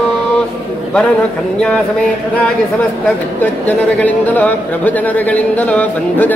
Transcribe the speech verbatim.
ವರನ ಕನ್ಯಾ ಸಮೇತರಾಗಿ ಸಮಸ್ತ ವಿದ್ವಜ್ಜನರುಗಳಿಂದಲೋ ಪ್ರಭುಜನರುಗಳಿಂದಲೋ ಬಂಧು